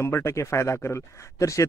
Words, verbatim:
शंभर टक्के फायदा करेल. तर शेत